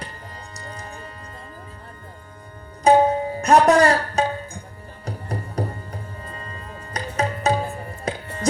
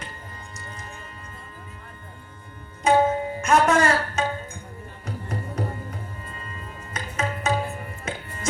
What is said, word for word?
आपण